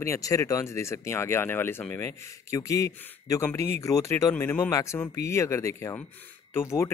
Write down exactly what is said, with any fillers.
company अच्छे returns दे सकती हैं आगे आने वाले समय में, क्योंकि जो कंपनी की ग्रोथ रेट और मिनिमम मैक्सिमम पी ई अगर देखें हम तो वो